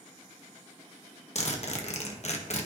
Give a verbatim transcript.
(no speech)